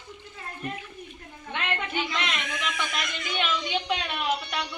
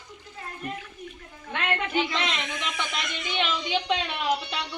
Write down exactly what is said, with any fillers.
ਨਹੀਂ ਤਾਂ ਠੀਕ ਹੈ, ਮੈਨੂੰ ਤਾਂ ਪਤਾ ਜਿਹੜੀ ਆਉਂਦੀ ਹੈ ਭੈਣਾਂ ਆਪ ਤੰਗ